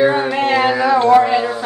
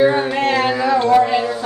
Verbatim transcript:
You're a man, a warhead or something.